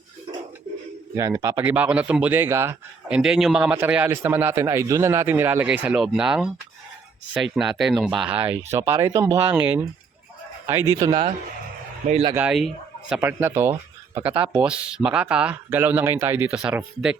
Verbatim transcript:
Yan, ipapagiba ko na itong bodega. And then yung mga materialis naman natin ay doon na natin nilalagay sa loob ng site natin ng bahay. So para itong buhangin ay dito na may ilagay sa part na to. Pagkatapos makakagalaw na ngayon tayo dito sa roof deck.